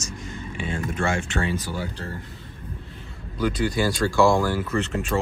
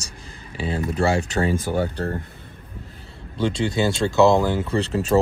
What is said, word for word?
and the drivetrain selector, Bluetooth hands-free calling, cruise control.